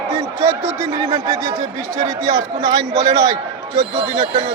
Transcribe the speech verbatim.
দিন চোদ্দ দিন রিমান্ডে দিয়েছে। বিশ্বের ইতিহাস কোনো আইন বলে নাই চোদ্দ দিন একটা